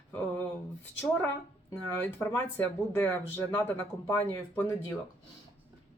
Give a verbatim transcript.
Вчора інформація буде вже надана компанією в понеділок.